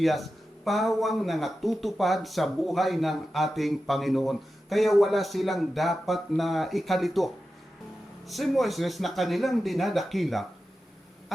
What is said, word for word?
pawang na natutupad sa buhay ng ating Panginoon. Kaya wala silang dapat na ikalito. Si Moises na kanilang dinadakila